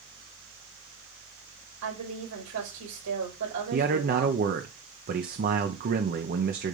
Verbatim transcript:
I believe and trust you still, but others... He uttered not a word, but he smiled grimly when Mister